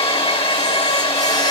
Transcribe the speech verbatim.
(no speech)